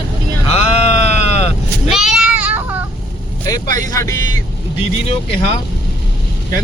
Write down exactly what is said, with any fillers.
ਹਾਂ ਮੇਰਾ ਉਹ ਇਹ ਭਾਈ ਸਾਡੀ ਦੀਦੀ ਨੇ ਉਹ ਕਿਹਾ